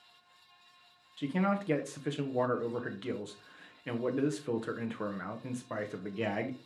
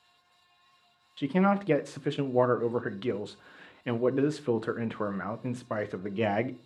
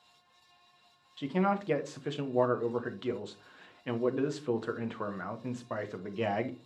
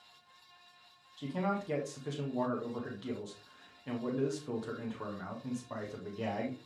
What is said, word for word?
She cannot get sufficient water over her gills and what does filter into her mouth in spite of the gag